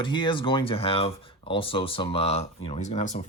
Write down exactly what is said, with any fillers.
But he is going to have also some, uh, you know, he's going to have some